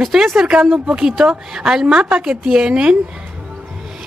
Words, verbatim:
Me estoy acercando un poquito al mapa que tienen